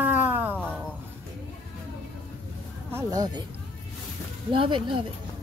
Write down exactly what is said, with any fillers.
Wow. I love it. Love it, love it.